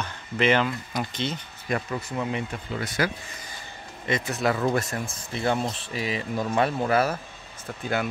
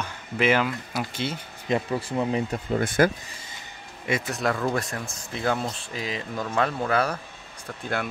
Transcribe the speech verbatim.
Vean aquí, ya próximamente a florecer. Esta es la rubescens, digamos, eh, normal, morada. Está tirando